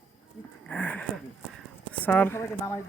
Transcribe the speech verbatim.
sir